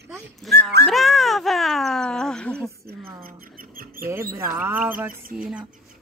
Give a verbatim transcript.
Dai. Brava! Brava! Bravissima! Che brava, Xina!